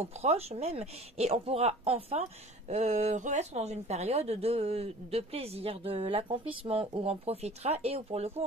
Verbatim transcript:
proches même, et on pourra enfin euh, re-être dans une période de, de plaisir, de l'accomplissement, où on profitera et où pour le coup